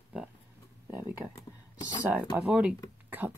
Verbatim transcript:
but there we go. So I've already cut